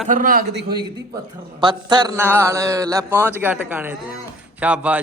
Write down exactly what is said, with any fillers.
ਪੱਥਰ ਨਾਲ ਅੱਗ ਦੀ ਖੋਜ ਕੀਤੀ ਪੱਥਰ ਪੱਥਰ ਨਾਲ ਲੈ ਪਹੁੰਚ ਗਿਆ ਟਿਕਾਣੇ ਤੇ ਸ਼ਾਬਾਸ਼।